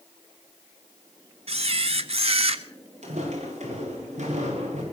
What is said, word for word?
(no speech)